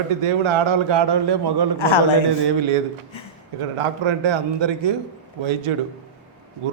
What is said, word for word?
కాబట్టి దేవుడు ఆడవాళ్ళకి ఆడవాళ్ళే మగవాళ్ళకి మగవాళ్ళు అనేది ఏమీ లేదు. ఇక్కడ డాక్టర్ అంటే అందరికీ వైద్యుడు.